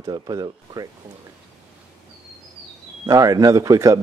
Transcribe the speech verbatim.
to put a correct corner. All right, another quick update.